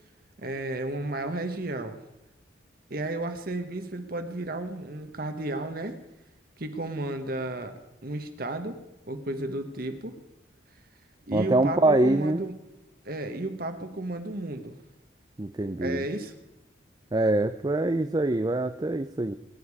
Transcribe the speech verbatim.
é uma maior região. E aí o arcebispo ele pode virar um, um cardeal, né? Que comanda um estado ou coisa do tipo. Ou E até o um Papa país, né? comanda, o- é, e o Papa comanda o mundo. Entendi. É isso? É, é isso aí, vai até isso aí.